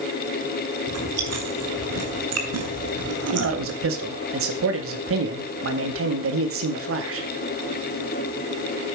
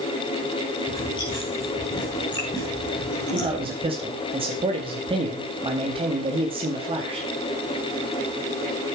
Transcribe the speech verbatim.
He thought it was a pistol and supported his opinion by maintaining that he had seen the flash.